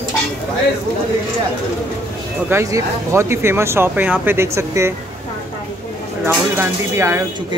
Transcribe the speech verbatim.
और गाइस ये बहुत ही फेमस शॉप है, यहाँ पे देख सकते हैं राहुल गांधी भी आए चुके हैं।